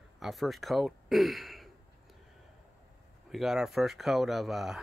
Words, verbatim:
our first coat. We got our first coat of uh,